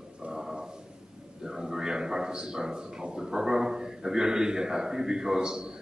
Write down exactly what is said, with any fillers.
uh, the Hungarian participants of the program. And we are really happy because